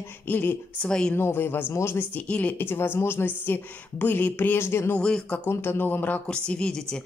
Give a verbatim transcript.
или свои новые возможности, или эти возможности были и прежде, но вы их в каком-то новом ракурсе видите.